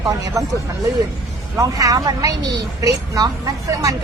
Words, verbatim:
ตอนนี้บางจุดมันลื่นรองเท้ามันไม่มีกริปเนาะมันซึ่งมัน